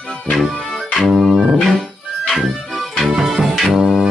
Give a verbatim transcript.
(no speech)